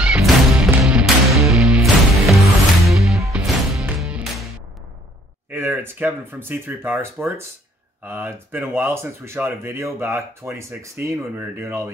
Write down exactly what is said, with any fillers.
Hey there, it's Kevin from C three Powersports. Uh, it's been a while since we shot a video back twenty sixteen when we were doing all the